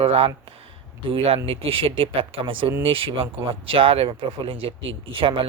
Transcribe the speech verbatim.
Run, দুই run. Nitish Shetty, Pat Cummins উনিশ, শিবম কুমার চার এবং প্রফুল হিঞ্জে তিন। ঈশান মালিঙ্গা